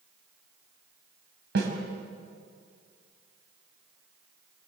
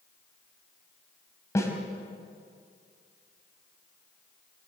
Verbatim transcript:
(no speech)